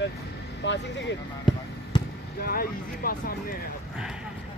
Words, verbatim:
Passing से गिर, easy पास सामने है।